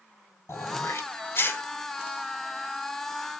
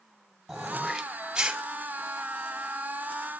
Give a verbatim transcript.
Great.